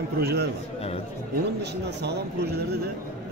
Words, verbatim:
projeler var. Evet. Onun dışında sağlam projelerde de